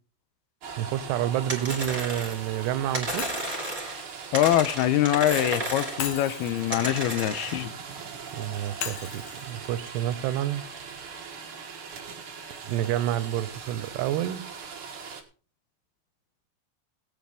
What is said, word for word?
نخش على البدر جروب ن- نجمع ونشوف. اه عشان عايزين نراعي حوار الفلوس ده عشان معناش غير من عشرين. ماشي يا صديقي، نخش مثلا نجمع البورتفوليو الأول.